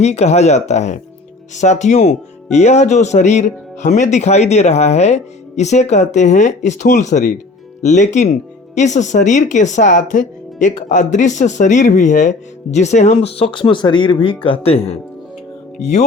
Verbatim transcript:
ही कहा जाता है। साथियों, यह जो शरीर हमें दिखाई दे रहा है इसे कहते हैं स्थूल शरीर, लेकिन इस शरीर के साथ एक अदृश्य शरीर भी है जिसे हम सूक्ष्म शरीर भी कहते हैं। योग